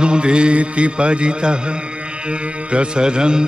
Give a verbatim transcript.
मुदेति परितः प्रसरन्